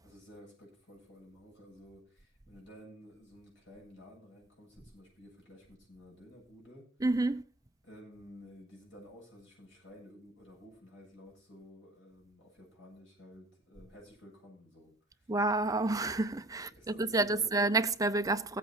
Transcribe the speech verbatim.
Also sehr respektvoll vor allem auch. Also wenn du dann in so einen kleinen Laden reinkommst, jetzt zum Beispiel hier vergleichen mit so einer Dönerbude, Mhm. ähm, die sind dann außer sich schon schreien irgend- oder rufen halt laut so ähm, auf Japanisch halt äh, herzlich willkommen so. Wow. Ist Das dann ist ja das äh, Next Level Gastfreundschaft.